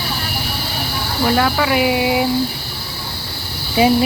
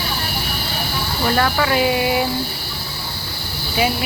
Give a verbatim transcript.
Wala pa rin. ten